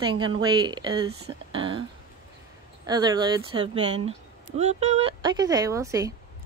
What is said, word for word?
thinking wait as uh, other loads have been. Well, but like I say, we'll see.